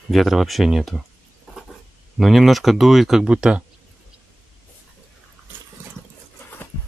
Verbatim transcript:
Ветра вообще нету. Но немножко дует, как будто